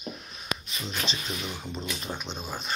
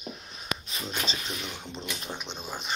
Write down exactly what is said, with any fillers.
Suları çıktığında bakın burada oturakları vardır.